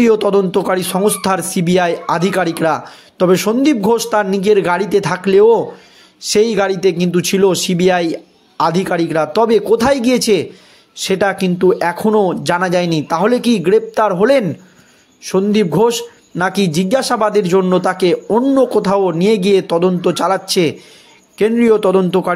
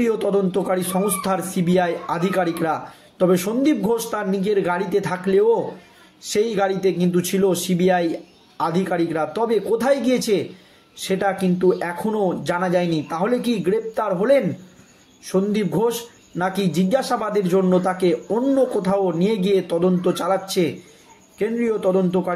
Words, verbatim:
তদন্তকারী সংস্থার সিবিআই আধিকারিকরা। তবে সন্দীপ ঘোষ তার নিজের গাড়িতে থাকলেও সেই গাড়িতে কিন্তু ছিল সিবিআই আধিকারিকরা। তবে কোথায় গিয়েছে সেটা কিন্তু এখনও জানা যায়নি। তাহলে কি গ্রেপ্তার হলেন সন্দীপ ঘোষ, নাকি জিজ্ঞাসাবাদের জন্য তাকে অন্য কোথাও নিয়ে গিয়ে তদন্ত চালাচ্ছে কেন্দ্রীয় তদন্তকারী